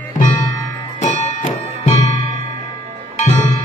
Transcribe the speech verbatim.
(no speech)